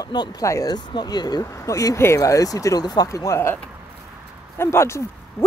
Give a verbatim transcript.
not the players, not you, not you heroes who did all the fucking work. Them bunch of